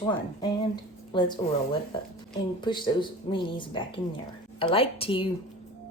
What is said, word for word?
one, and let's roll it up and push those weenies back in there. I like to